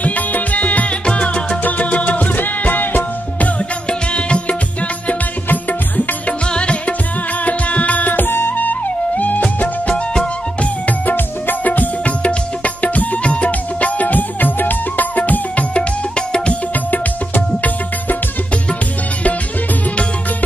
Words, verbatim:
(no speech)